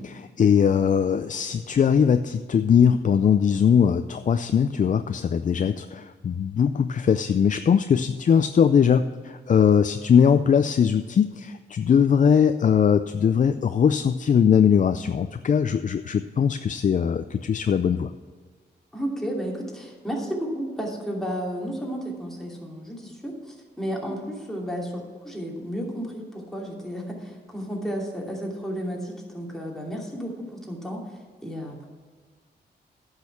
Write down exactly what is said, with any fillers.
Et heu, si tu arrives à t'y tenir pendant disons, heu, trois semaines, tu vas voir que ça va déjà être beaucoup plus facile. Mais je pense que si tu instaures déjà, heu, si tu mets en place ces outils, tu devrais, heu, tu devrais ressentir une amélioration. En tout cas, je je je pense que c'est, heu, que tu es sur la bonne voie. OK, bah, écoute, merci beaucoup parce que, bah, heu, non seulement tes conseils sont judicieux, mais en plus, heu, bah, sur le coup, j'ai mieux compris pourquoi j'étais confrontée à ce à cette problématique. Donc, heu, bah, merci beaucoup pour ton temps et à